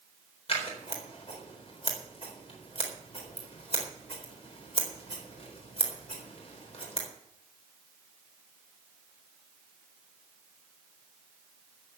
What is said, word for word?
(no speech)